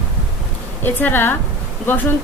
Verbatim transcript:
এছাড়া বসন্ত